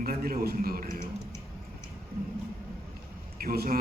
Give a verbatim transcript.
인간이라고 생각을 해요. 음, 교사